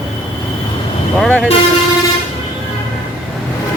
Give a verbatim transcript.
বড়টা খাই দিচ্ছেন